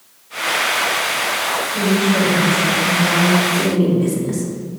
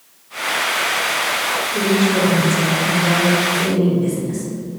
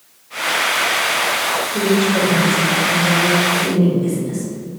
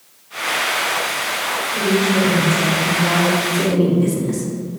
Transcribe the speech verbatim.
Business.